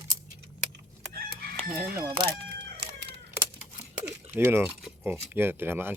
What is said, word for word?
Ngayon lumabas. Ayun oh. Oh, yun, tinamaan.